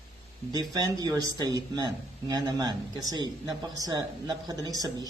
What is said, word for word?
Defend your statement nga naman kasi napaka napakadaling sabihin